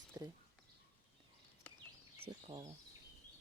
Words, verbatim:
Цікаво.